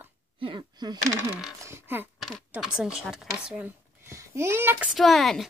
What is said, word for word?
Don't slingshot across the room. Next one!